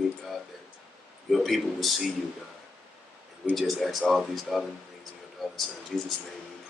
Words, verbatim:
God, that your people will see you, God. And we just ask all these darling things in your darling Son, Jesus' name.